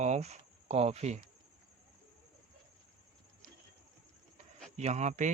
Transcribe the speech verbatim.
Of coffee. यहाँ पे